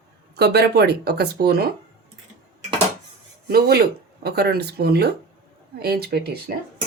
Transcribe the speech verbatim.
కొబ్బరి పొడి ఒక స్పూను, నువ్వులు ఒక రెండు స్పూన్లు వేయించి పెట్టేసిన.